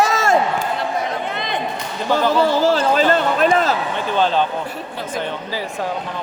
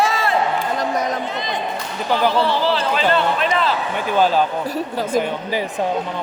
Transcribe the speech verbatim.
Alam na, alam na. Hindi pag ako, okay lang, okay lang. May tiwala ako sa'yo. Hindi, sa mga